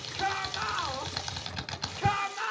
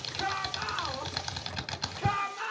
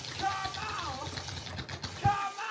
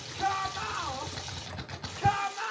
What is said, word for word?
Come on! Come